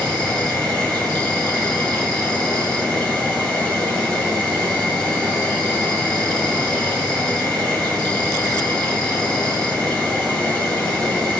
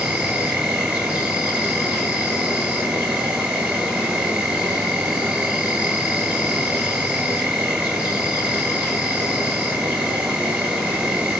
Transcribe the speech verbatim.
(no speech)